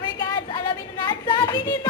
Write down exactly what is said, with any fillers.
my God, alamin na natin sabi ni